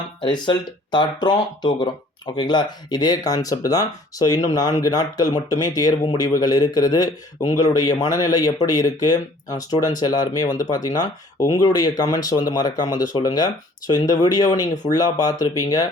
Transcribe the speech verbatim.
Result தட்டுறோம், தூக்குறோம். ஓகேங்களா, இதே concept தான். ஸோ இன்னும் நான்கு நாட்கள் மட்டுமே தேர்வு முடிவுகள் இருக்கிறது. உங்களுடைய மனநிலை எப்படி இருக்குது ஸ்டூடெண்ட்ஸ் எல்லாருமே வந்து பார்த்திங்கன்னா உங்களுடைய கமெண்ட்ஸ் வந்து மறக்காமல் வந்து சொல்லுங்கள். ஸோ இந்த வீடியோவை நீங்கள் ஃபுல்லாக பார்த்துருப்பீங்க.